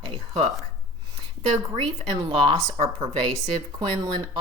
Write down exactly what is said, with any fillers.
a hook. Though grief and loss are pervasive, Quinlan